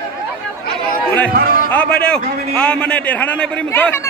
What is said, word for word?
आ बायदेव आ माने देरहानानै बोरै मोनखो